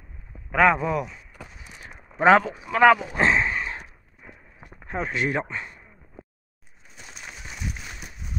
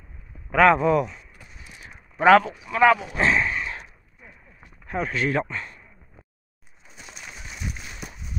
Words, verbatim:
Bravo. Bravo, bravo. Ah, c'est géant.